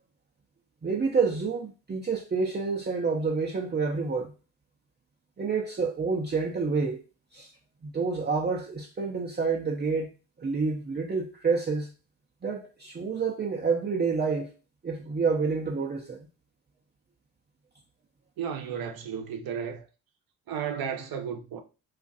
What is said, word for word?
Maybe the zoo teaches patience and observation to everyone in its own gentle way. Those hours spent inside the gate leave little traces that shows up in everyday life if we are willing to notice them. Yeah, you are absolutely correct. Uh, that's a good point.